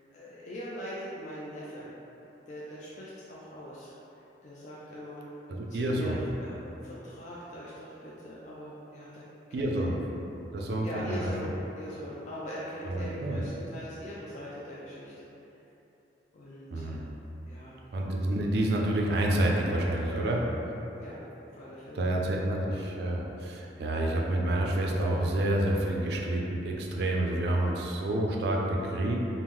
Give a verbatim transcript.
Äh, er leitet mein Neffe. Der der spricht's auch aus. Der sagt immer Also zu mir: Ihrsohn? „Äh, vertragt euch doch bitte“, aber ja, der Ihr kennt Sohn, der Sohn ja, von ihr Ihrem Sohn, Neffen? ihr Sohn, aber er kennt Mhm, eben mhm. größtenteils ihre Seite der Geschichte. Und Mhm. ja. Und die ist natürlich einseitig wahrscheinlich, oder? Ja, auf alle Da Fälle. erzählt man sich, äh ja, ich habe mit meiner Schwester auch sehr, sehr viel gestritten, extrem. Also, wir haben uns so stark bekriegt.